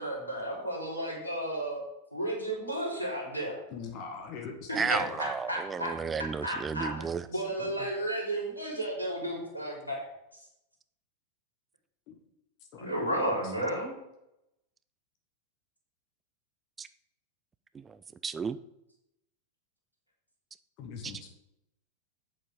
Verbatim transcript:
I probably like uh Richard Bush out there. Oh, hell no. I don't look like no celebrity Bush. Boy, look like Reggie Bush out there with them cutbacks. So they run, man. For two.